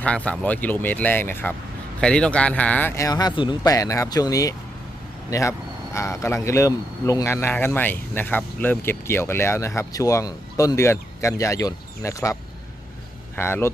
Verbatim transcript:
ทางสามร้อยกิโลเมตรแรกนะครับใครที่ต้องการหา แอล ห้าศูนย์หนึ่งแปด นะครับช่วงนี้นะครับอ่ากำลังจะเริ่มลงงานนากันใหม่นะครับเริ่มเก็บเกี่ยวกันแล้วนะครับช่วงต้นเดือนกันยายนนะครับหารถ